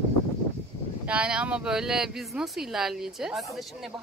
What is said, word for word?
Yani ama böyle biz nasıl ilerleyeceğiz? Arkadaşım ne